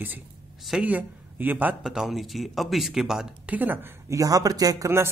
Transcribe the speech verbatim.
इसी सही है, ये बात पता होनी चाहिए। अब इसके बाद ठीक है ना, यहाँ पर चेक करना